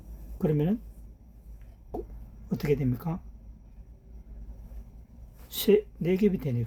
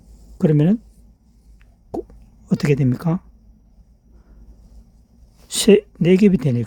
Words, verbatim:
그러면은 어떻게 됩니까? 세, 네 겹이 되네요.